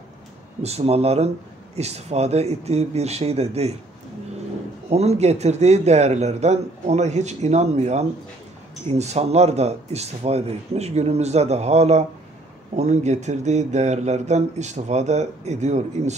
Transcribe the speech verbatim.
Müslümanların istifade ettiği bir şey de değil. Onun getirdiği değerlerden ona hiç inanmayan insanlar da istifade etmiş. Günümüzde de hala onun getirdiği değerlerden istifade ediyor insan.